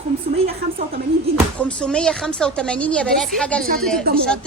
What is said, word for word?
خمسمية وخمسة وتمانين جنيه. خمسمية وخمسة وتمانين يا بنات. حاجه بشنطه